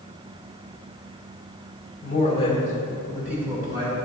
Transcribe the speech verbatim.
more limit when people apply